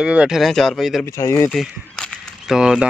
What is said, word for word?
भी बैठे रहे, चारपाई इधर बिछाई हुई थी तो